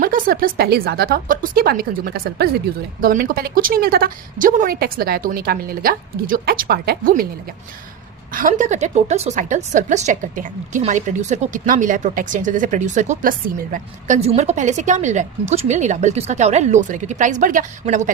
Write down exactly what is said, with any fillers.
का सरप्लस पहले ज्यादा था और उसके बाद में कंज्यूमर का सरप्लस रिड्यूस हो रहा है। गवर्नमेंट को पहले कुछ नहीं मिलता था, जब उन्होंने टैक्स लगाया तो उन्हें क्या मिलने लगा, ये जो एच पार्ट है वो मिलने लगा। हम क्या करते हैं, टोटल सोसाइटल सरप्लस चेक करते हैं कि हमारे प्रोड्यूसर को कितना मिला है प्रोटेक्शन से। जैसे प्रोड्यूसर को प्लस सी मिल रहा है, कंज्यूमर को पहले से क्या मिल रहा है, कुछ मिल नहीं रहा, बल्कि उसका क्या हो रहा है, लॉस हो रहा है, क्योंकि प्राइस बढ़ गया, वरना वो